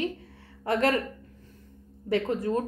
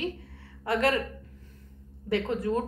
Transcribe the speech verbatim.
अगर देखो झूठ